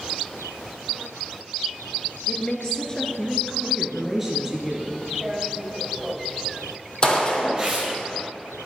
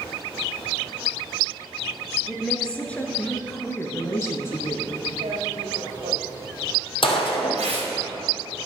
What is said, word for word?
It makes such a very clear relation to you.